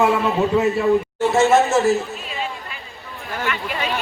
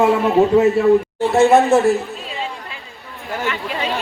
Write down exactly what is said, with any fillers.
ગોઠવાઈ જવું કઈ વાંધો નહીં.